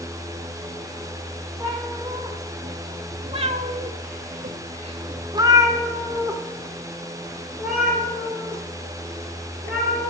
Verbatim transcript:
(no speech)